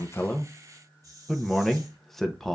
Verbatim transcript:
fellow." "Good morning," said Paul.